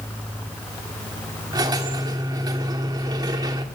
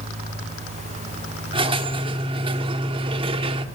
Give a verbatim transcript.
(no speech)